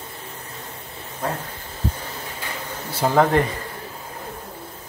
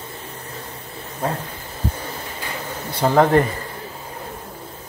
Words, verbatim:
Bueno, son las de